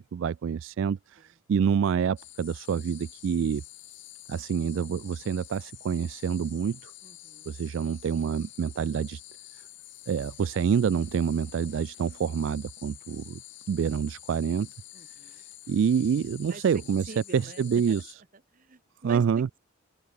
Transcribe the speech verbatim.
vai conhecendo, e numa época da sua vida que, assim, ainda vo você ainda está se conhecendo muito, Uhum. você já não tem uma mentalidade, eh, você ainda não tem uma mentalidade tão formada quanto beirando os quarenta, Uhum. e e não Mais sei, eu comecei a flexível, né. perceber isso. Mais Aham.